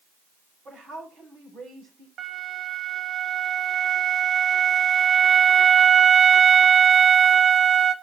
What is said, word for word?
But how can we raise the...